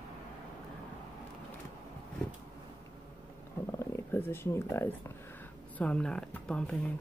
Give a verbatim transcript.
Hold on, let me position you guys so I'm not bumping